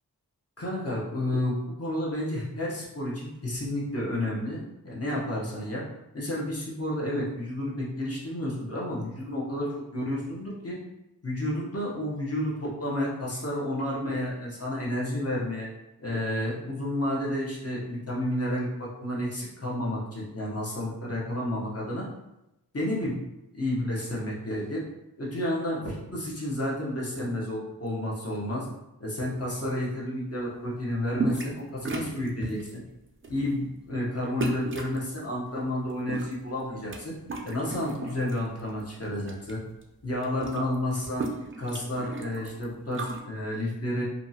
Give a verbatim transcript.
Kanka, e, bu konuda bence her spor için kesinlikle önemli. Ya ne yaparsan yap. Mesela bir sporda evet vücudunu pek geliştirmiyorsundur ama vücudunu o kadar çok yoruyorsundur ki vücudunda o vücudu toplamaya, kasları onarmaya, e, sana enerji vermeye, e, uzun vadede işte vitamin mineral bakımından eksik kalmamak için yani hastalıklara yakalanmamak adına gene bir iyi bir beslenmek gerekir. Öte yandan fitness için zaten beslenmez ol- olmazsa olmaz. E sen kaslara yeterli miktarda proteini vermezsen o kası nasıl büyüteceksin? İyi e, karbonhidrat vermezsen antrenmanda o enerjiyi bulamayacaksın. E nasıl ant- güzel bir antrenman çıkaracaksın? Yağlardan almazsan kaslar e, işte bu tarz e, lifleri